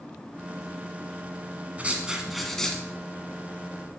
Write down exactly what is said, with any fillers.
(no speech)